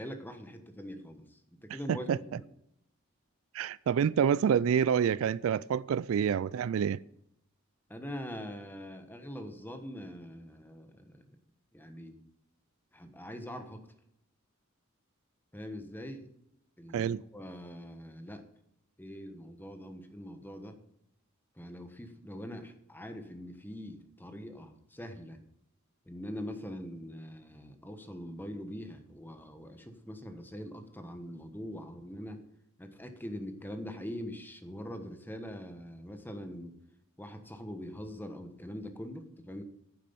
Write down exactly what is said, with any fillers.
خيالك راح لحتة تانية خالص، انت كده موافق؟ طب انت مثلا ايه رأيك؟ يعني انت هتفكر في ايه او هتعمل ايه؟ انا اغلب الظن آه، يعني هبقى عايز اعرف اكتر. فاهم ازاي؟ اللي حلو. هو لا، ايه الموضوع ده ومش ايه الموضوع ده. فلو في لو انا عارف ان في طريقة سهلة ان انا مثلا آه، اوصل للموبايل بيها و- واشوف مثلا رسائل اكتر عن الموضوع، او ان انا اتاكد ان الكلام ده حقيقي مش مجرد رساله مثلا واحد صاحبه بيهزر او الكلام ده كله، انت فاهم.